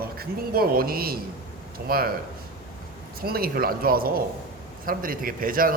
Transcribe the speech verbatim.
금붕볼 원이 정말 성능이 별로 안 좋아서 사람들이 되게 배제하는